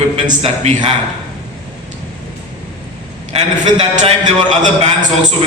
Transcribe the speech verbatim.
equipments that we had. And if in that time there were other bands also